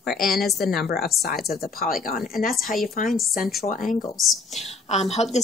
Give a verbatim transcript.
where n is the number of sides of the polygon. And that's how you find central angles. Um, hope this